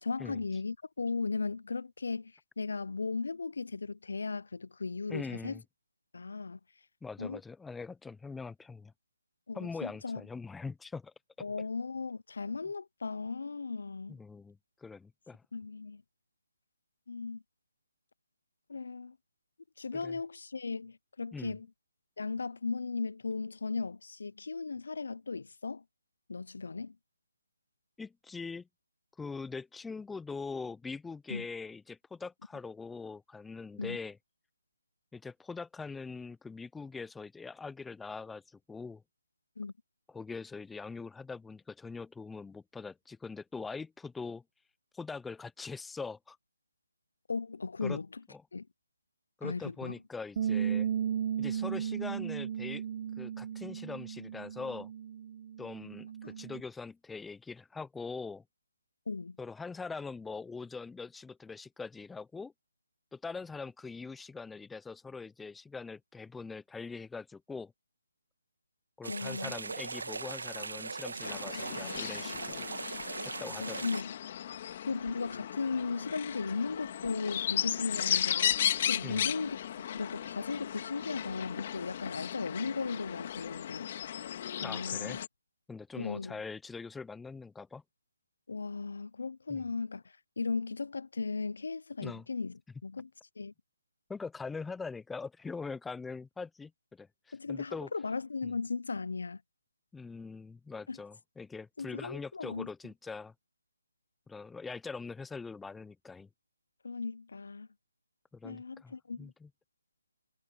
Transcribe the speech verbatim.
정확하게 음. 얘기하고 왜냐면 그렇게 내가 몸 회복이 제대로 돼야 그래도 그 이후로 잘 살 수 음. 있으니까. 맞아, 어 맞아. 아내가 좀 현명한 편이야. 어 진짜 현모양처야, 현모양처. 어 잘 만났다. 음 그러니까. 세상에. 음. 그래요. 주변에 그래. 혹시 그렇게 음. 양가 부모님의 도움 전혀 없이 키우는 사례가 또 있어? 너 주변에? 있지. 그 내 친구도 음. 미국에 이제 포닥하러 음. 갔는데 이제 포닥하는 그 미국에서 이제 아기를 낳아 가지고 음. 거기에서 이제 양육을 하다 보니까 전혀 도움을 못 받았지. 근데 또 와이프도 포닥을 같이 했어. 어 어 그럼 그렇 어떻게 어 그렇다 알게 돼? 보니까 이제 이제 서로 시간을 배 그 같은 실험실이라서 좀 그 지도 교수한테 얘기를 하고 어. 서로 한 사람은 뭐 오전 몇 시부터 몇 시까지 일하고 또 다른 사람은 그 이후 시간을 일해서 서로 이제 시간을 배분을 달리 해 가지고 그렇게 한 어. 사람은 아기 보고 한 사람은 실험실 나가서 일하고 이런 식으로 했다고 하더라고. 그 누구가 같은 실험실에 있는 것도 되게 신기한데 그 음. 배분도 그렇게 다른 것도 신기하다. 그게 약간 날짜 없는 거인 걸로 알고 있었는데. 아 그래? 근데 좀 뭐 어. 잘 지도 교수를 만났는가 봐. 와 그렇구나. 음. 그러니까 이런 기적 같은 케이스가 어. 있긴 있어. 그치? 그러니까 가능하다니까. 어떻게 보면 가능하지. 그래. 그치. 근데 근데 또 함부로 말할 수 있는 건 음. 진짜 아니야. 음 맞아. 이게 진짜 신기하다. 불가항력적으로 진짜 그런 얄짤없는 회사들도 많으니까잉. 그러니까. 아유 그러니까 하여튼 힘들다.